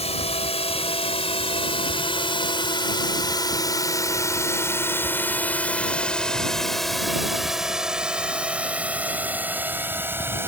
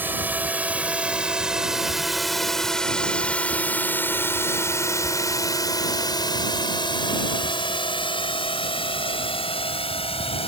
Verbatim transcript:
(no speech)